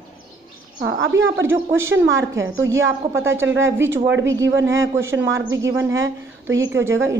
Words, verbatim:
अब यहाँ पर जो क्वेश्चन मार्क है तो ये आपको पता चल रहा है विच वर्ड भी गिवन है, क्वेश्चन मार्क भी गिवन है, तो ये क्या हो जाएगा